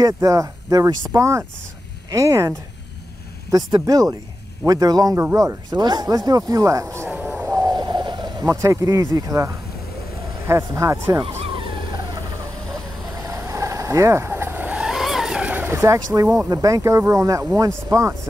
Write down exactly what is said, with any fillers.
get the, the response and the stability with their longer rudder. So let's, let's do a few laps. I'm gonna take it easy because I had some high temps. Yeah, it's actually wanting to bank over on that one sponsor.